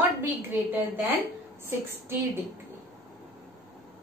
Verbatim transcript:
not be greater than sixty degree.